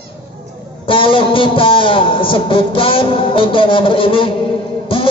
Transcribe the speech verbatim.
Kalau kita sebutkan untuk nomor ini